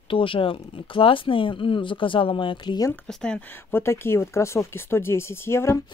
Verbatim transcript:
тоже классные. Ну, заказала моя клиентка постоянно. Вот такие вот кроссовки сто десять евро.